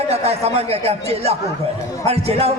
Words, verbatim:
जाता है समझ गए कि हम चेला हो गए। अरे चेला